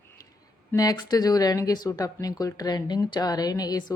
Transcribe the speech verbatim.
next ਜੋ ਰਹਿਣਗੇ suit ਆਪਣੇ ਕੋਲ ਟ੍ਰੈਂਡਿੰਗ 'ਚ ਆ ਰਹੇ ਨੇ, ਇਹ